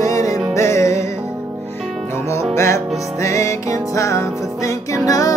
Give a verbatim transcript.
in bed. No more backwards thinking, time for thinking of